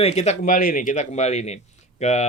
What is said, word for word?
Kita kembali nih, kita kembali nih ke